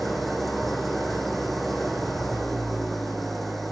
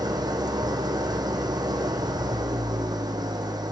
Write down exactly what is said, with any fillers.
(no speech)